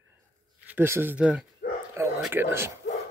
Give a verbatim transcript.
This is the, oh my goodness.